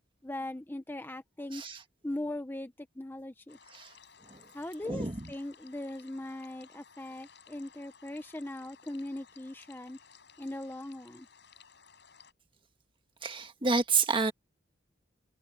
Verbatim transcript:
when interacting more with technology. How do you think this might affect interpersonal communication in the long run? That's